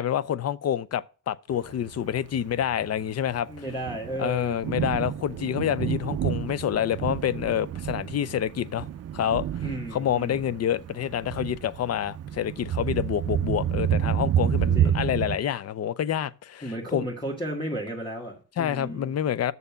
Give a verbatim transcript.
เป็นว่าคนฮ่องกงกับปรับตัวคืนสู่ประเทศจีนไม่ได้อะไรอย่างงี้ใช่ไหมครับไม่ได้เอเอออไม่ได้แล้วคนจีนเขาพยายามจะยึดฮ่องกงไม่สนอะไรเลยเพราะมันเป็นเออสถานที่เศรษฐกิจเนาะเขาอืมเขามองมันได้เงินเยอะประเทศนั้นถ้าเขายึดกลับเข้ามาเศรษฐกิจเขามีแต่บวกบวกบวกเออแต่ทางฮ่องกงคือมันจริงอะไรหลายๆอย่างครับผมว่าก็ยากเหมือนคผม นเหมือน culture ไม่เหมือนกันไปแล้วอ่ะใช่อืครับมมันไม่เหมือนกัน